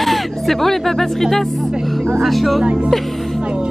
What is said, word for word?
C'est bon les papas fritas? C'est chaud.